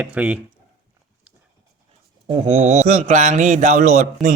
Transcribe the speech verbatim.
ฟรีโอ้โหเครื่องกลางนี่ดาวน์โหลดหนึ่ง